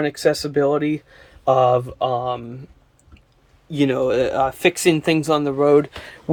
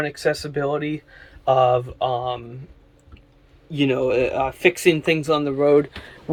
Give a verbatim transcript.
accessibility of, um, you know, uh, fixing things on the road.